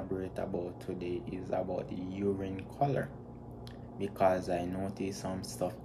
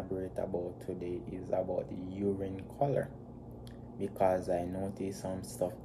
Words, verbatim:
elaborate about today is about the urine color, because I noticed some stuff